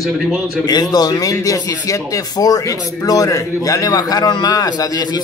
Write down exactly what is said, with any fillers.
Es dos mil diecisiete Ford Explorer. Ya le bajaron más a diecisiete.